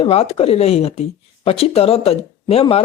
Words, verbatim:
વાત કરી રહી હતી. પછી તરત જ મેં મારા